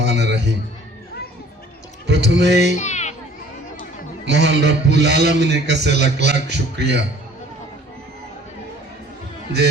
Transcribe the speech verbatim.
রহিম। প্রথমেই মহান রব্বুল আলামিনের কাছে লাখ লাখ শুকরিয়া যে